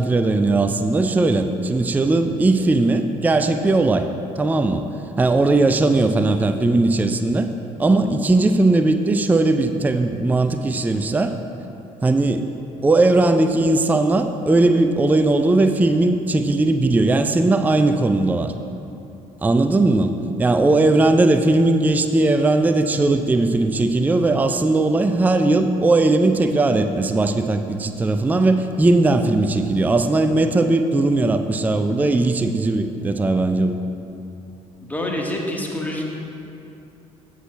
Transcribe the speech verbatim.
dayanıyor aslında. Şöyle, şimdi Çığlık'ın ilk filmi gerçek bir olay, tamam mı? Yani orada yaşanıyor falan filan filmin içerisinde. Ama ikinci filmle birlikte şöyle bir mantık işlemişler. Hani o evrendeki insanlar öyle bir olayın olduğu ve filmin çekildiğini biliyor. Yani seninle aynı konumdalar. Anladın mı? Yani o evrende de, filmin geçtiği evrende de Çığlık diye bir film çekiliyor ve aslında olay her yıl o eylemin tekrar etmesi başka taklitçi tarafından ve yeniden filmi çekiliyor. Aslında hani meta bir durum yaratmışlar burada. İlgi çekici bir detay bence bu. Böylece psikolojik